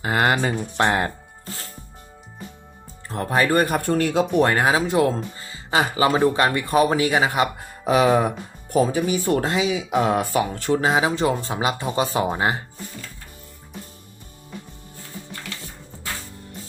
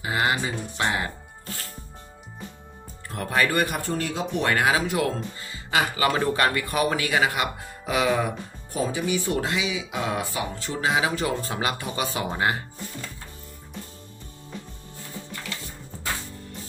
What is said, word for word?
อ่าหนึ่งแปดขออภัยด้วยครับช่วงนี้ก็ป่วยนะฮะท่านผู้ชมอ่ะเรามาดูการวิเคราะห์วันนี้กันนะครับเอ่อผมจะมีสูตรให้เอ่อสองชุดนะฮะท่านผู้ชมสำหรับธกสนะ